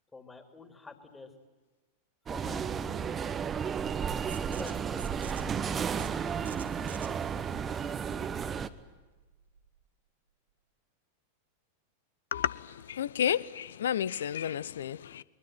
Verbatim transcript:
for my own happiness, for Okay, that makes sense, honestly.